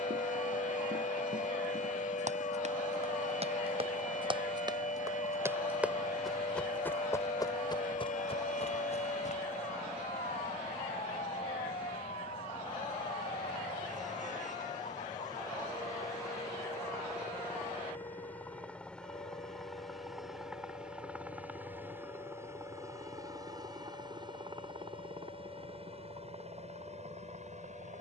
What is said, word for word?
(no speech)